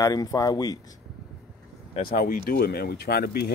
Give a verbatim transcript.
Not even five weeks. That's how we do it, man. We try to be